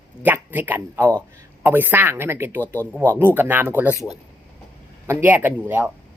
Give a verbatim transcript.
ยัดให้กันเอาเอาไปสร้างให้มันเป็นตัวตนกูบอกลูกกับนามันคนละส่วนมันแยกกันอยู่แล้ว